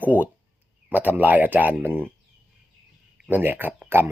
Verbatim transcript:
พูดมาทำลายอาจารย์มันนั่นแหละครับกรรม